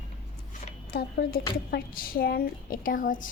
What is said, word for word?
তারপর দেখতে পাচ্ছেন এটা হচ্ছে